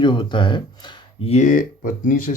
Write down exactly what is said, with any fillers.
जो होता है ये पत्नी से